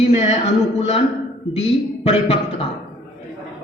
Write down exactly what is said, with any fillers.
में है अनुकूलन, डी परिपक्वता।